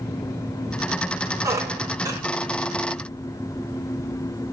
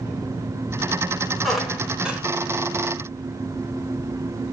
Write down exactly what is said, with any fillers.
(no speech)